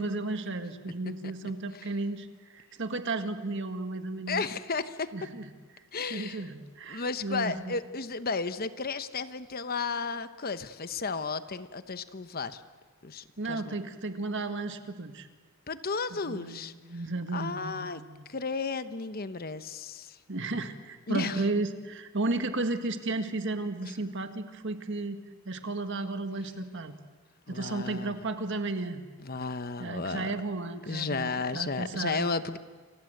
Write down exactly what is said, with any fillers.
fazer lancheiras, porque os miúdos ainda são muito pequeninos, senão coitados não comiam à meia da manhã. Mas claro, os, bem, os da creche devem ter lá coisa, refeição, ou, tem, ou tens que levar? Os, não, tenho que, tenho que mandar lanches para todos. Para todos? Exatamente. Ai, credo, ninguém merece. Pronto, a única coisa que este ano fizeram de simpático foi que a escola dá agora o lanche da tarde. Então só me tenho que preocupar com o da manhã. Uau, já, já é bom, hein? Já, já, já, já é um upgrade.